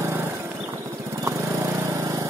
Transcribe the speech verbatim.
(no speech)